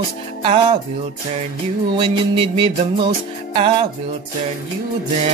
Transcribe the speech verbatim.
I will turn you when you need me the most. I will turn you down.